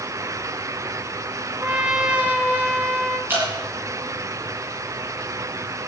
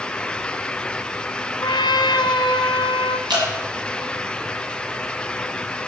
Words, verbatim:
(no speech)